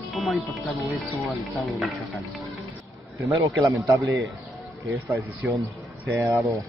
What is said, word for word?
¿Cómo ha impactado esto al estado de Michoacán? Primero, que lamentable que esta decisión se haya dado